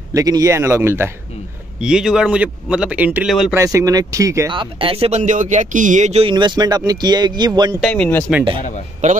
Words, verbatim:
लेकिन ये एनालॉग मिलता है। ये जुगाड़ मुझे मतलब एंट्री लेवल प्राइसिंग में ठीक है। आप ऐसे बंदे हो क्या कि ये जो इन्वेस्टमेंट आपने किया है ये वन टाइम इन्वेस्टमेंट है, बराबर।